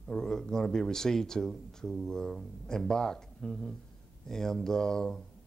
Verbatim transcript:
going to be received to, to uh, embark. Mm-hmm. And uh,